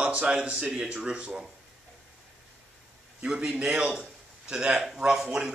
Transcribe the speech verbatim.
outside of the city of Jerusalem. He would be nailed to that rough wooden